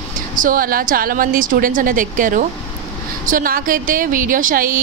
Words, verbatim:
So అలా చాలామంది students అనేది ఎక్కారు. సో నాకైతే వీడియో షై